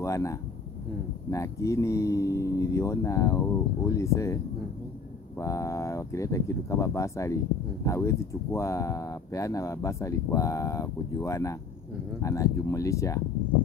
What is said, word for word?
wana mm. lakini niliona ulise mm -hmm. kwa wakileta kitu kama basari mm -hmm. hawezi chukua peana basari kwa kujuana mm -hmm. anajumulisha